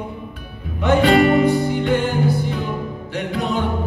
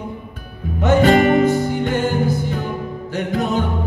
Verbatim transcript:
Hay un silencio del norte.